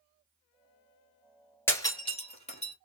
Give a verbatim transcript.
(no speech)